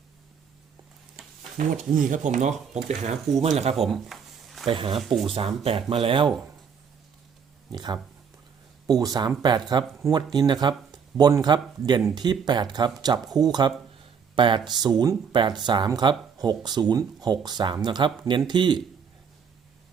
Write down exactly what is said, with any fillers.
งวดนี้ครับผมเนาะผมไปหาปูมาแล้วครับผมไปหาปู่สามแปดมาแล้วนี่ครับปู่สามแปดครับงวดนี้นะครับบนครับเด่นที่แปดครับจับคู่ครับแปดศูนย์ แปดสามครับหกศูนย์ หกสามนะครับเน้นที่